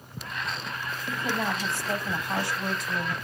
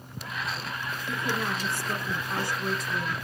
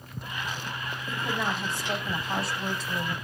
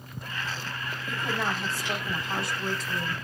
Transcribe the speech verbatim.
Could not have spoken a harsh word to him.